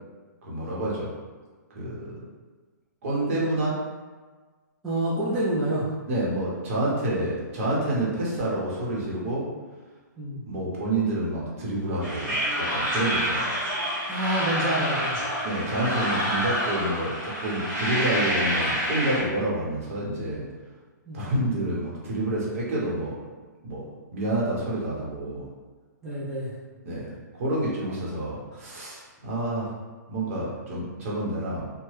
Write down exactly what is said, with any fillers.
그 뭐라고 하죠? 그 꼰대 문화? 아, 꼰대 문화요? 네, 뭐 저한테 저한테는 패스하라고 소리 지르고 음. 뭐 본인들은 막 드리블하고 약간 그런 거 있잖아요. 아, 뭔지 알아요. 네, 저한테는 공 잡고 뭐 조금 드리블하려고 막 땡겨고 뭐라고 하면서 이제 음. 본인들은 막 드리블해서 뺏겨도 뭐 뭐 미안하다 소리도 안 하고 네네. 네, 그런 게 좀 있어서 아 뭔가 좀 저건 내나